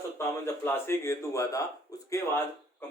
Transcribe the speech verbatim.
सत्तावन जब प्लासी युद्ध हुआ था उसके बाद